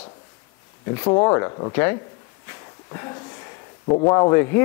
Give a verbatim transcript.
in Florida, okay? But while they're here,